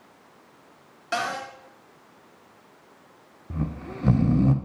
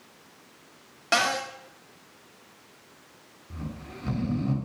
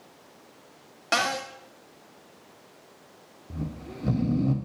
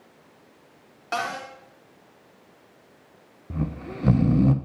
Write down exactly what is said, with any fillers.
(no speech)